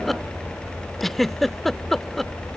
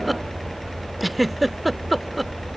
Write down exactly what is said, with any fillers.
(no speech)